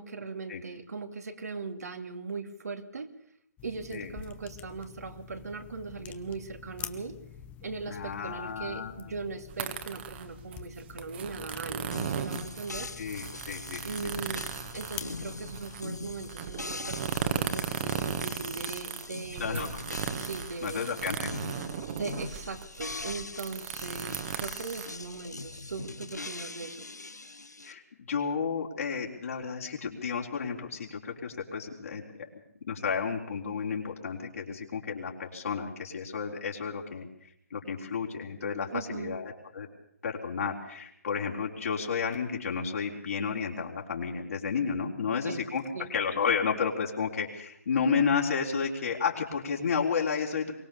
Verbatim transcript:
que Sí, realmente, como que se creó un daño muy fuerte y yo siento que a sí. mí me cuesta más trabajo perdonar cuando es alguien muy cercano a mí, en el aspecto en el que Ah, yo no espero que una persona como muy cercana a mí me haga daño, ¿me lo hago entender? sí, sí, sí, sí, sí, sí. Mm, entonces creo que esos son como los momentos en los que perdonar a otra persona es más difícil de, Claro, de, sí, más de, desafiante. de exacto. Entonces, creo que en esos momentos, ¿tú, tú qué opinas de eso? Yo, eh, la verdad es que yo, digamos, por ejemplo, sí, yo creo que usted, pues, eh, eh, nos trae un punto muy importante, que es decir, como que la persona, que si eso es, eso es lo que, lo que influye, entonces la facilidad Ujú, de poder perdonar. Por ejemplo, yo soy alguien que yo no soy bien orientado a la familia desde niño, ¿no? No es decir sí, como que, pues, sí. que los odio, ¿no? Pero pues como que no me nace eso de que, ah, que porque es mi abuela y eso